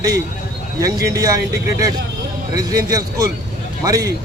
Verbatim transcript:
young India integrated residential school మరి